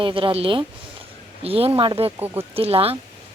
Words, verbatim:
ಇದರಲ್ಲಿ ಏನು ಮಾಡಬೇಕು ಗೊತ್ತಿಲ್ಲ.